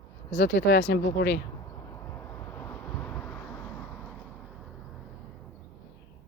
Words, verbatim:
Zătit oia în bucurie.